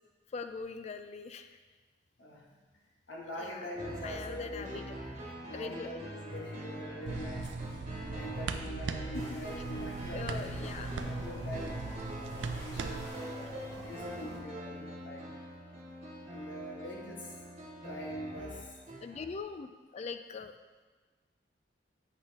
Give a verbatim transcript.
for going early. And login time is I have also that very habit. login When time is very very nice. nine thirty in the time nine thirty uh, yeah, good time uh, easily reachable in the time. And uh, vehicles, train, bus. do you like? Uh,